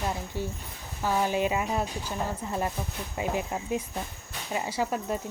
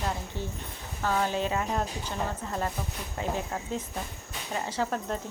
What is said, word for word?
कारण की लय राडा किचनवर झाला का खूप काही बेकार दिसतं. तर अशा पद्धतीने